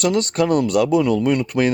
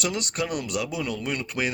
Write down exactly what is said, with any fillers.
Kanalımıza abone olmayı unutmayın.